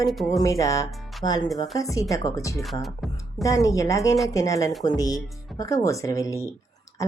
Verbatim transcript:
అని పువ్వు మీద వాలింది ఒక సీతాకోక చిలుక. దాన్ని ఎలాగైనా తినాలనుకుంది ఒక ఊసరవెల్లి.